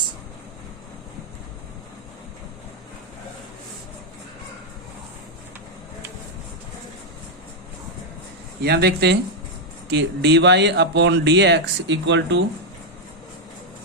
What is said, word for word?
यहाँ देखते हैं कि D Y upon D x equal to